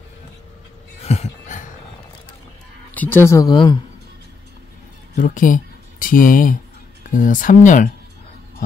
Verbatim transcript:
뒷좌석은 이렇게 뒤에 그 삼 열